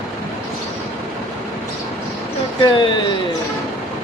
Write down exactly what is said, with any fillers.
Okay.